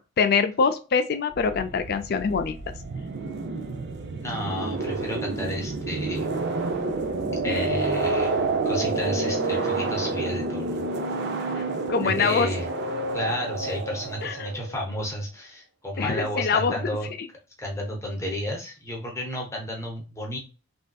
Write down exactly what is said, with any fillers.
tener voz pésima, pero cantar canciones bonitas. No, prefiero cantar este eh, cositas este, un poquito subidas de tono. Con buena voz. Eh, claro, si hay personas que se han hecho famosas con mala voz, sí, la voz, cantando, sí. cantando tonterías, yo creo que no cantando bonito,